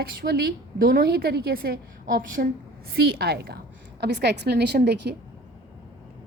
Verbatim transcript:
Actually दोनों ही तरीके से ऑप्शन सी आएगा। अब इसका एक्सप्लेनेशन देखिए।